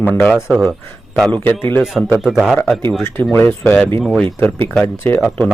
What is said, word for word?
मंडळासह तालुक्यातील संततधार अतिवृष्टीमुळे सोयाबीन व इतर पिकांचे अतोनात